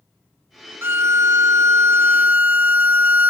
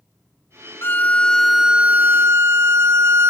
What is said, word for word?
(no speech)